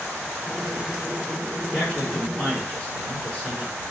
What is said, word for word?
He actually didn't find it yesterday. Uncle sent up